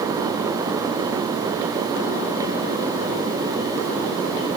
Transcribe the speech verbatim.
(no speech)